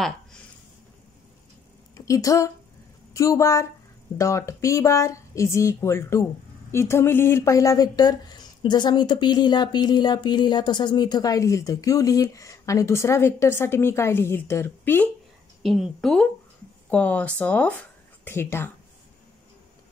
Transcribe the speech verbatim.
इथं Q bar dot P bar is equal to, इथं मी लिहिल पहिला वेक्टर, जसा मी इथं पी लिहिला पी लिहिला पी लिहिला तसाच मी इथं काय लिहिल तर क्यू लिहिल, आणि दुसऱ्या वेक्टरसाठी मी काय लिहिल तर P into cos of theta.